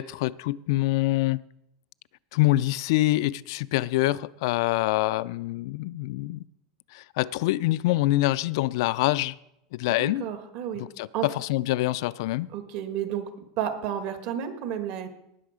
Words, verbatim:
être toute mon tout mon lycée, études supérieures à, mmh, à trouver uniquement mon énergie dans de la rage et de la haine. D'accord, ah oui. Donc il y a pas En forcément de bienveillance envers toi-même. OK, mais donc pas pas envers toi-même quand même la haine?